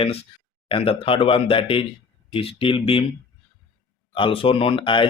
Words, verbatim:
and the third one, that is steel beam, also known as